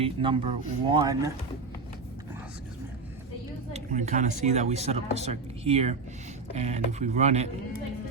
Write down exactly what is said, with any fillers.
Number one, excuse me, we can kind of see that we set up the circuit here, and if we run it,